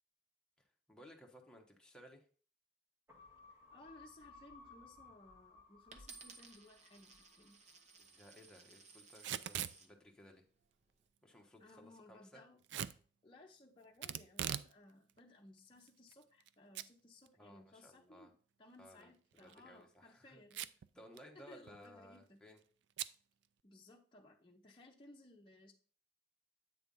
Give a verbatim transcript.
بقول لك يا فاطمه، انت بتشتغلي؟ اه انا لسه حرفيا مخلصه مخلصه الفول تايم دلوقتي حالا حرفيا. ده ايه ده؟ ايه الفول تايم ده بدري كده ليه؟ مش المفروض اه ما تخلصوا هو انا خمسة؟ ببداه. لا مش الدرجات دي، انا ببقى بادئه من الساعه ستة الصبح، ف ستة الصبح اه، يعني ما بخلص شاء الله. الساعه تمن اه، ساعات، بدري اوي اه صح. حرفيا. ده اونلاين ده ولا بدري جدا. فين؟ بالظبط طبعا، يعني تخيل تنزل